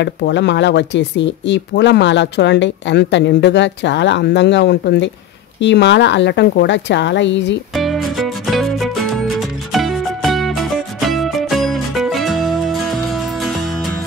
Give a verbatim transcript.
పూలమాల వచ్చేసి ఈ పూలమాల చూడండి ఎంత నిండుగా చాలా అందంగా ఉంటుంది. ఈ మాల అల్లటం కూడా చాలా ఈజీ.